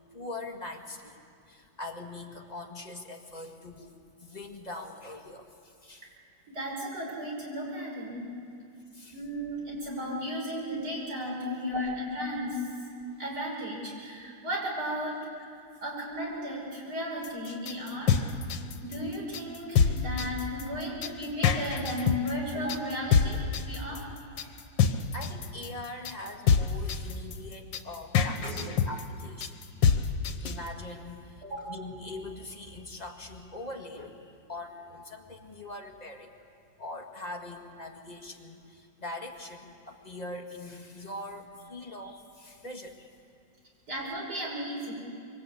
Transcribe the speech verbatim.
poor night's sleep. I will make a conscious effort to wind down earlier. That's a good way to look at it. Mm, it's about using the data to your advance advantage. What about augmented reality A R? Do you think that's going to be bigger than virtual reality V R? I think A R has more immediate uh, practical application. Imagine being able to see instruction overlaid on something you are repairing, or having navigation direction appear in your field of vision. That would be amazing.